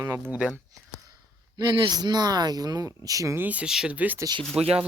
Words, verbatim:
воно буде. Ну, я не знаю, ну, чи місяць ще вистачить, бо я